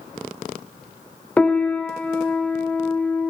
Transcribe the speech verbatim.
(no speech)